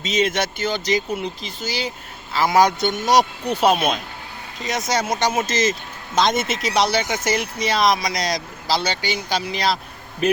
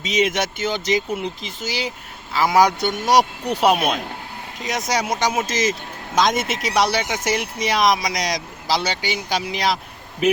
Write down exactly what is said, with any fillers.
বিয়ে জাতীয় যে কোনো কিছুই আমার জন্য কুফাময়, ঠিক আছে। মোটামুটি বাড়ি থেকে ভালো একটা সেলস নিয়ে, মানে ভালো একটা ইনকাম নিয়ে